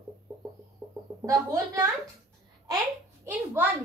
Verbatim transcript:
the whole plant, and in one